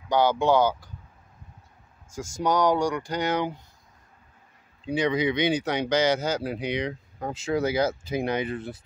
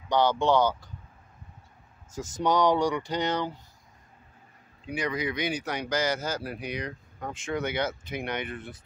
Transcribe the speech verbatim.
by a block. It's a small little town. You never hear of anything bad happening here. I'm sure they got teenagers and stuff.